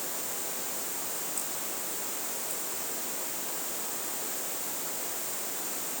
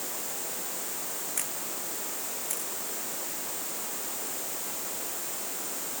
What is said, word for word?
(no speech)